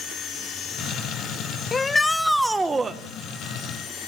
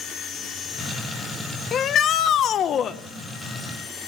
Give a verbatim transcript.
No!